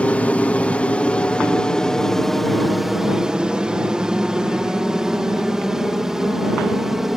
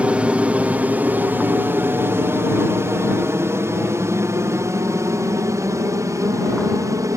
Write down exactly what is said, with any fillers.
(no speech)